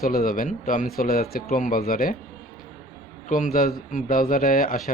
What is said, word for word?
চলে যাবেন। তো আমি চলে যাচ্ছি ক্রোম ব্রাউজারে। ক্রোম ব্রাউজারে আসার